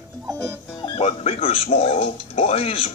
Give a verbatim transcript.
But big or small, boys